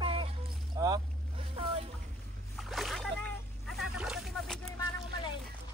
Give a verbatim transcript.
Oh.